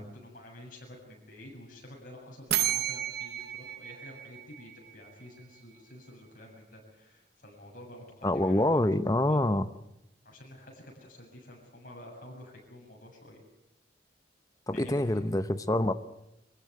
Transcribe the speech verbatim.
إنهم عاملين شبك من بعيد، والشبك ده لو حصل فيه مثلا أي اختراق أو أي حاجة من الحاجات دي بي- بيبقى فيه سنسورز سنسورز وكلام من ده. فالموضوع بقى اه متقدم يعني والله دلوقتي. اه. عشان الحادثة كانت بتحصل دي، فهم فهم بقى حاولوا يحجموا الموضوع شوية. طب ايه تاني غير ده، غير شاورما؟